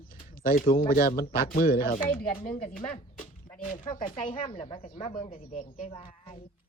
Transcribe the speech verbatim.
ใส่ถุงพยายามมันปักมือนะครับใส่เดือนนึงก็สิมาบัดนี้เฮาก็ใส่ห้ำแล้วมันก็สิมาเบิ่งก็สิแดงใจวาย